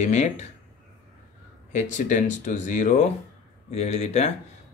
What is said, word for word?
limit h tends to zero இது எழுதிட்டேன்